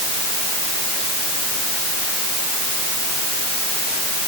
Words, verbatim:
(no speech)